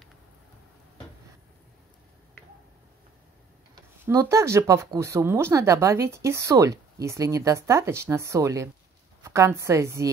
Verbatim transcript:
Но также по вкусу можно добавить и соль, если недостаточно соли. В конце зелень.